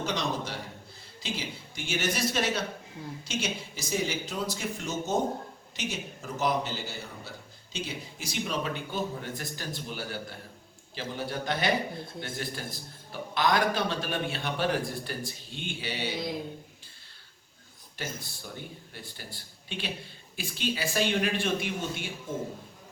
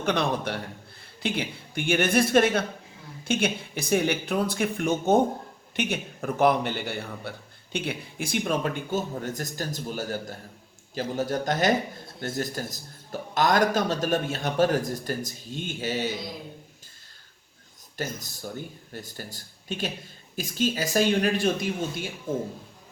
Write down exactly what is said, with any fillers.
कटा होता है, ठीक है, तो ये रेजिस्ट करेगा, ठीक है, इससे इलेक्ट्रॉन्स के फ्लो को, ठीक है, रुकाव मिलेगा यहाँ पर, ठीक है। इसी प्रॉपर्टी को रेजिस्टेंस बोला जाता है। क्या बोला जाता है? रेजिस्टेंस। तो आर का मतलब यहाँ पर रेजिस्टेंस ही है, टेंस सॉरी रेजिस्टेंस, ठीक है। इसकी एसआई यूनिट जो होती है वो होती है ओम।